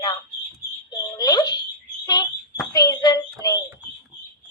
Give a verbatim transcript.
Now, English season name.